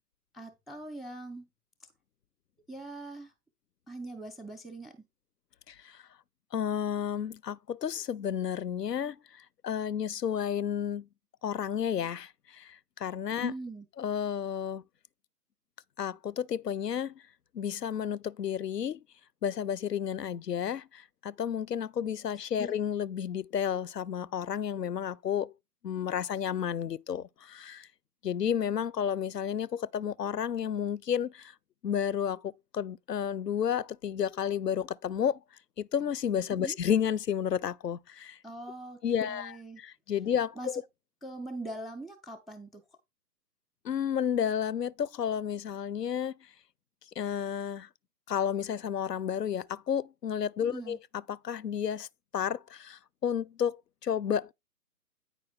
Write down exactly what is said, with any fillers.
Atau yang, ya hanya basa-basi ringan? Mmm, aku tuh sebenarnya, eee, nyesuaiin orangnya ya, karena, Mmm. eee, aku tuh tipenya bisa menutup diri, basa-basi ringan aja, atau mungkin aku bisa Iya. sharing lebih detail sama orang yang memang aku merasa nyaman gitu. Jadi memang kalau misalnya nih aku ketemu orang yang mungkin baru aku ked eee, dua atau tiga kali baru ketemu, itu masih basa-basi Mhm. ringan sih menurut aku. Iya, Oke. jadi aku Masuk ke mendalamnya kapan tuh, kok? Mmm, mendalamnya tuh kalau misalnya, eee, kalau misalnya sama orang baru ya, aku ngelihat dulu nih, Mhm. apakah dia start untuk coba